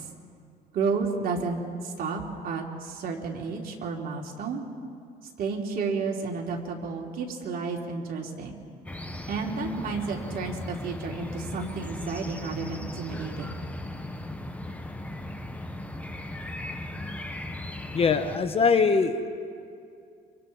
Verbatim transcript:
Growth doesn't stop at a certain age or milestone. Staying curious and adaptable keeps life interesting. And that mindset turns the future into something exciting rather than intimidating. Yeah, as I